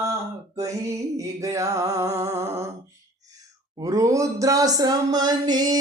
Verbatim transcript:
કહી ગયા. વૃદ્ધાશ્રમની